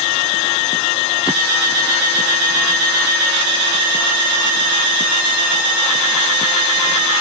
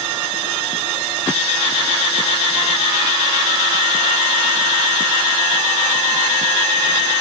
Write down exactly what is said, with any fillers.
(no speech)